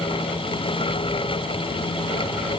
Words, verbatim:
(no speech)